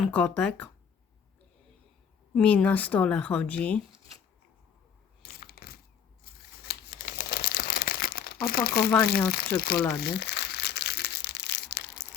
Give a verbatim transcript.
Kotek mi na stole chodzi. Opakowanie od czekolady.